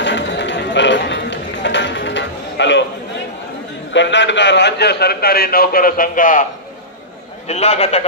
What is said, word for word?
hello hello Karnataka ರಾಜ್ಯ ಸರ್ಕಾರಿ ನೌಕರ ಸಂಘ ಜಿಲ್ಲಾ ಘಟಕ